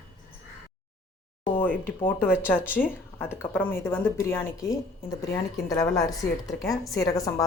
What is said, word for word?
இப்படி போட்டு வச்சாச்சு. அதுக்கப்புறம் இது வந்து பிரியாணிக்கு, இந்த பிரியாணிக்கு இந்த லெவல் அரிசி எடுத்திருக்கேன். சீரக சம்பா